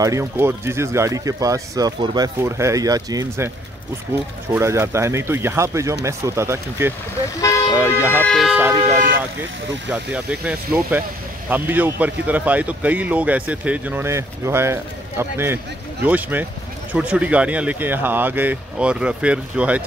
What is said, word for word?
गाड़ियों को, और जिस जिस गाड़ी के पास फोर बाई फोर है या चेन्स हैं उसको छोड़ा जाता है। नहीं तो यहाँ पे जो मेस होता था, क्योंकि यहाँ पे सारी गाड़ियाँ आके रुक जाती हैं। आप देख रहे हैं स्लोप है, हम भी जो ऊपर की तरफ आए तो कई लोग ऐसे थे जिन्होंने जो है अपने जोश में छोटी छोटी गाड़ियाँ लेके यहाँ आ गए और फिर जो है